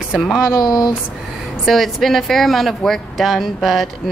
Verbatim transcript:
some models. So it's been a fair amount of work done, but